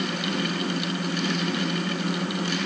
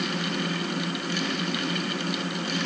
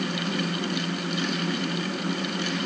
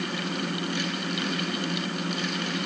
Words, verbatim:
(no speech)